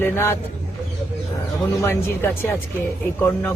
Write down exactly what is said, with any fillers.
ভোলেনাথ হনুমানজির কাছে আজকে এই কর্ণ